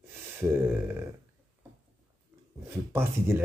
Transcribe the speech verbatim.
في في البارتي ديال